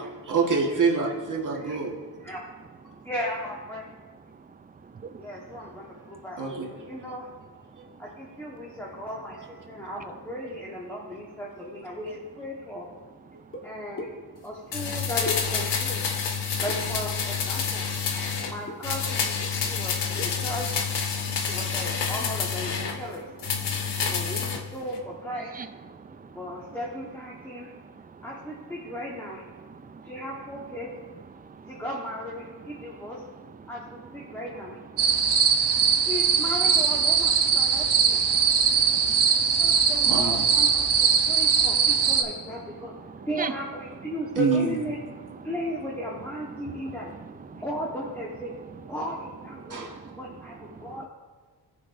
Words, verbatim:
Okay, Favor, Favor, go. Yeah, I'm a friend. Yeah, so I'm going to go back. Okay. You know, I think a few weeks ago, my sister and I were praying, and the Lord ministered to me that we should pray for and Australia that is complete. Like, for example, my cousin, she was in church, she was almost like a terrorist. So we stood for Christ for seven nineteen. As we speak right now, she has four kids. She got married, she divorced. As we speak right now, she's married to a woman. So wow. I want us to pray for people like that because they have refused. The enemy play with their mind thinking that God don't exist. God is not real. But I will God